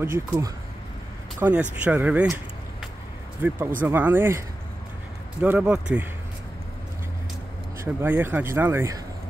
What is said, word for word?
Chodziku, koniec przerwy, wypauzowany, do roboty. Trzeba jechać dalej.